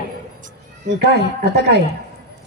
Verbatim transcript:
काय आता काय